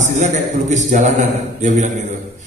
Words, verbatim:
Hasilnya kayak pelukis jalanan, dia bilang gitu.